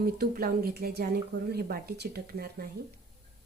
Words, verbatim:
मी तूप लावून घेतले जेणेकरून हे बाटी चिटकणार नाही।